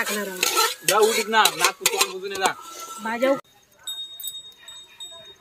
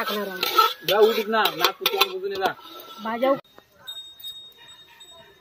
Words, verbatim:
जा उठीत ना नाक पुसून बुजून जा माझ्या